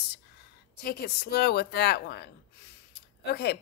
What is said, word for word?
Take it slow with that one. Okay,